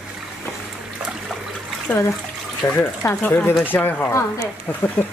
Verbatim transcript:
是不是？这是大葱，这是给它想一号。嗯，对。